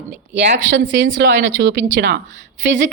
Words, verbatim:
action సీన్స్లో ఆయన చూపించిన physical